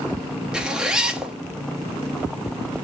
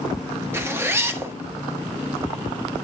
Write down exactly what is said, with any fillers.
(no speech)